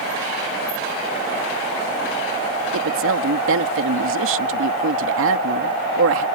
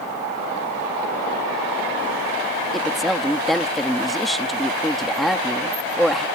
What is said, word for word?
It would seldom benefit a musician to be acquainted at will, or